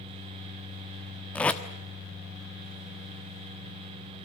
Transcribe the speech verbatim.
(no speech)